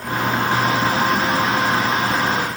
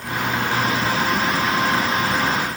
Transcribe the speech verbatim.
(no speech)